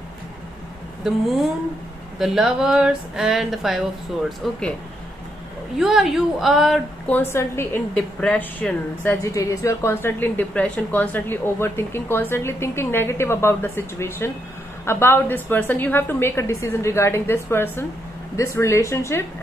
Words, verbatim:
the Moon, the Lovers, and the Five of Swords. Okay, you are you are constantly in depression, Sagittarius. You are constantly in depression, constantly overthinking, constantly thinking negative about the situation, about this person. You have to make a decision regarding this person, this relationship.